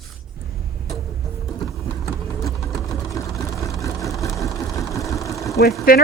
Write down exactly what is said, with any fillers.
With thinner